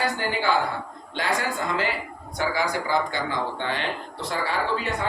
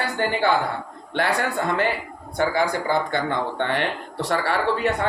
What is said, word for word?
licence देने का आधार, licence हमें सरकार से प्राप्त करना होता है, तो सरकार को भी आसान